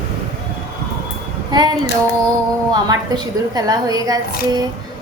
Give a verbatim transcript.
Hello, আমার তো সিঁদুর খেলা হয়ে গেছে।